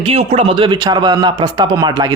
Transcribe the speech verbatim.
ಕೂಡ ಮದುವೆ ವಿಚಾರವನ್ನ ಪ್ರಸ್ತಾಪ ಮಾಡಲಾಗಿದೆ.